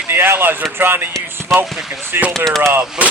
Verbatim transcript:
The Allies are trying to use smoke to conceal their uh,